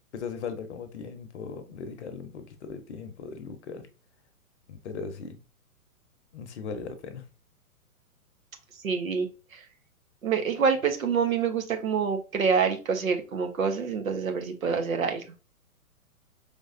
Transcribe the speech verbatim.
Pues hace falta como tiempo, dedicarle un poquito de tiempo, de lucas, pero sí, sí vale la pena. Sí, me- igual pues como a mí me gusta como crear y coser como cosas, entonces a ver si puedo hacer algo.